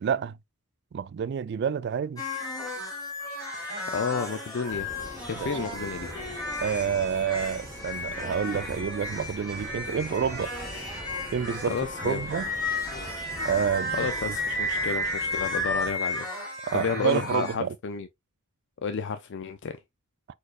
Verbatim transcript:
لا، مقدونيا دي بلد عادي. اه، مقدونيا. هي فين مقدونيا دي؟ آه، استنى هقول لك، اجيب لك مقدونيا دي فين فين في اوروبا. فين بالظبط خلاص في اوروبا؟ آه خلاص خلاص، مش مشكلة مش مشكلة، بدور عليها بعدين. طب آه يلا قول لي بقولك في حرف حرف الميم. قول لي حرف الميم تاني.